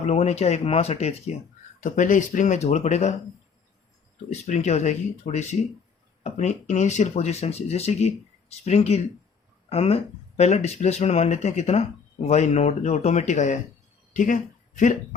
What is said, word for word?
आप लोगों ने क्या एक मास अटैच किया तो पहले स्प्रिंग में जोड़ पड़ेगा, तो स्प्रिंग क्या हो जाएगी थोड़ी सी अपनी इनिशियल पोजीशन से, जैसे कि स्प्रिंग की हम पहला डिस्प्लेसमेंट मान लेते हैं कितना वाई नोट जो ऑटोमेटिक आया है, ठीक है। फिर